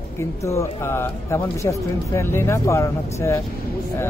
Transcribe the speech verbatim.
কিন্তু তেমন বেশি স্টুডেন্ট ফ্রেন্ডলি না, কারণ হচ্ছে